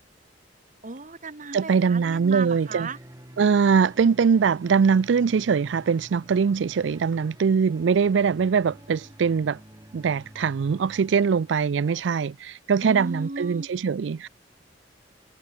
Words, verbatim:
โอ้ ดำน้จะำเลไปดยเหรอคะ? ำนเรี้ยนำเลมาเหรอย คจะ ะ? อ่า เป็น เป็นแบบดำน้ำตื้นเฉย ๆ ค่ะ เป็น snorkeling เฉย ๆ ดำน้ำตื้น ไม่ได้ ไม่ได้ ไม่ได้แบบ เป็น ส เป็นแบบแบกถังออกซิเจนลงไป อย่างเงี้ย ไม่ใช่ ก็อืแค่ดำน้ำตื้นม เฉย ๆ ค่ะ